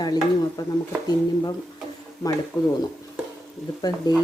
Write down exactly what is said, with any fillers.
അളിഞ്ഞു. അപ്പോൾ നമുക്ക് തിന്നുമ്പം മടുപ്പ് തോന്നും. ഇതിപ്പോൾ